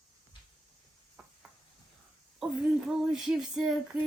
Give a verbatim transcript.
О, він получився який.